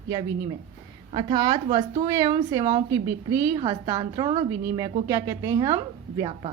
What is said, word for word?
या विनिमय, अर्थात वस्तुएं एवं सेवाओं की बिक्री, हस्तांतरण और विनिमय को क्या कहते हैं हम? व्यापार।